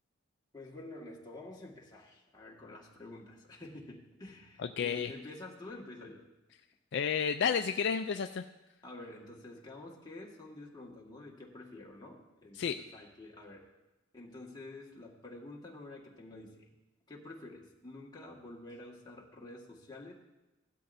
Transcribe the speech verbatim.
Pues bueno, Ernesto, vamos a empezar a ver, con las preguntas. Ok. Eh, ¿empiezas tú o empiezo yo? Eh, dale, si quieres empiezas tú. A ver, entonces, quedamos que son diez preguntas, ¿no? De qué prefiero, ¿no? Entonces Sí. hay que, a ver. Entonces, la pregunta número que tengo dice, ¿qué prefieres? ¿Nunca volver a usar redes sociales